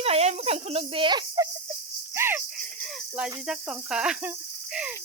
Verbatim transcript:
Hai em makan kunuk dia. Laju jak tongka.